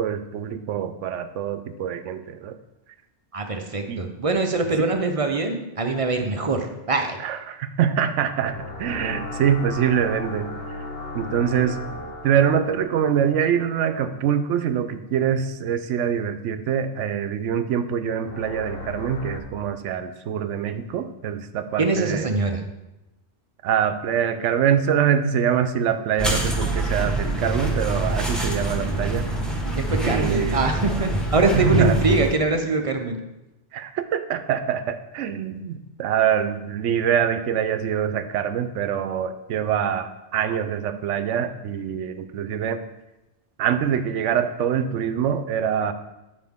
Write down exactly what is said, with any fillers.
es público para todo tipo de gente, ¿no? Ah, perfecto. Y Bueno, ¿y si a los peruanos sí, les va bien? A mí me va a ir mejor. ¡Ay! sí, posiblemente. Entonces, pero no te recomendaría ir a Acapulco si lo que quieres es ir a divertirte. Eh, viví un tiempo yo en Playa del Carmen, que es como hacia el sur de México, es esta ¿Quién parte es esa de... señora? Ah, Playa del Carmen solamente se llama así la playa, no sé por qué sea del Carmen, pero así se llama la playa. ¿Quién fue Carmen? Y Ah, ahora tengo una intriga. ¿Quién habrá sido Carmen? Ah, ni idea de quién haya sido esa Carmen, pero lleva años esa playa y inclusive antes de que llegara todo el turismo era